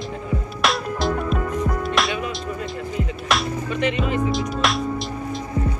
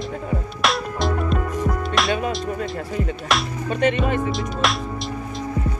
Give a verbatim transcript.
पिछले व्लॉग में देखा सही लगा पर तेरी वॉइस भी कुछ